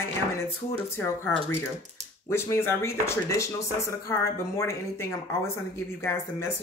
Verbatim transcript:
I am an intuitive tarot card reader, which means I read the traditional sense of the card, but more than anything, I'm always going to give you guys the message